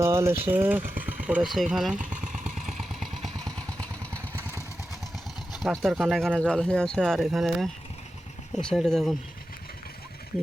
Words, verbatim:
জল এসে পড়েছে এখানে, রাস্তার কানায় কানায় জল হয়ে আছে। আর এখানে এই সাইডে দেখুন